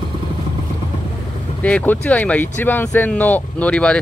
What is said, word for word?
で、こっちが今一番線の乗り場です。